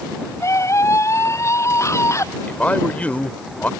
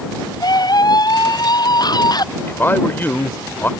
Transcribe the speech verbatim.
If I were you,